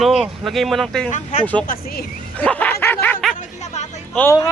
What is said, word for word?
No, lagay mo ng ting pusok. Kasi. Oo nga.